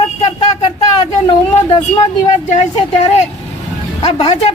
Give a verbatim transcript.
કરતા કરતા આજે નવમો દસમો દિવસ જાય છે ત્યારે આ ભાજપ